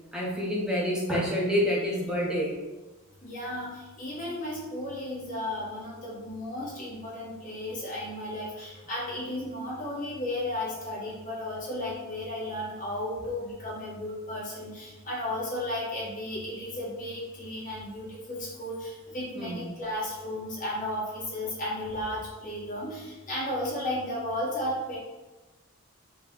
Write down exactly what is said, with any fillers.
I'm feeling very special day that is birthday. Yeah, even my school is uh, one of the most important place in my life, and it is not only where I studied, but also like where I learned how to become a good person, and also like a big, it is a big, clean, and beautiful school with many Hmm. classrooms and offices and a large playground, and also like the walls are